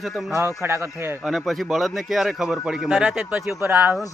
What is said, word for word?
તમને? હા, ખડા કથે. અને પછી બળદ ને ક્યારે ખબર પડી કે તરત જ પછી ઉપર આ